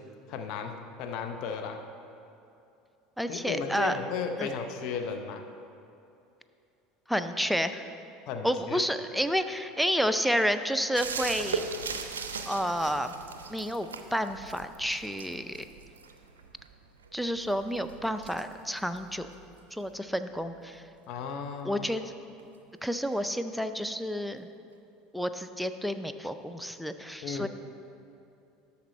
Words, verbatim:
很难很难得啦。而且呃，非常缺人嘛。很缺。很缺。我不是因为因为有些人就是会呃没有办法去，就是说没有办法长久做这份工。啊。我觉得，可是我现在就是我直接对美国公司，嗯、所以。